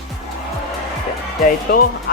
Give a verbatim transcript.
yaitu